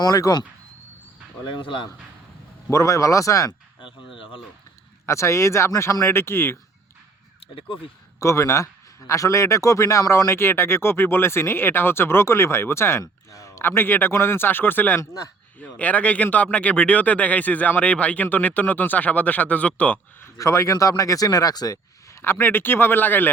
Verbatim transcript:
আসসালামু আলাইকুম। ওয়ালাইকুম আসসালাম। বড় ভাই ভালো আছেন? আলহামদুলিল্লাহ ভালো। আচ্ছা, এই যে আপনার সামনে এটা কি? এটা কফি। কফি না, আসলে এটা কফি না, আমরা অনেকে এটাকে কফি বলে চিনি। এটা হচ্ছে ব্রোকলি ভাই, বুঝছেন? আপনি কি এটা কোনোদিন চাষ করছিলেন? না। এর আগে কিন্তু আপনাকে ভিডিওতে দেখাইছি যে আমার এই ভাই কিন্তু নিত্য নতুন চাষাবাদের সাথে যুক্ত, সবাই কিন্তু আপনাকে চিনে রাখছে। আপনি এটা কিভাবে লাগাইলেন?